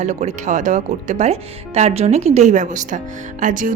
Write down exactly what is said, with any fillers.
ভালো করে খাওয়া দাওয়া করতে পারে, তার জন্য কিন্তু এই ব্যবস্থা। আর